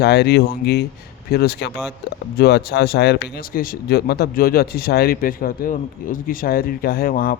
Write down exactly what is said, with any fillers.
शायरी होंगी, फिर उसके बाद जो अच्छा शायर पेश उसके जो मतलब जो जो अच्छी शायरी पेश करते हैं उनकी उनकी शायरी क्या है वहाँ